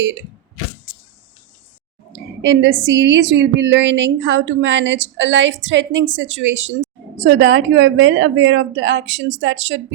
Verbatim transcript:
In this series, we'll be learning how to manage a life-threatening situation so that you are well aware of the actions that should be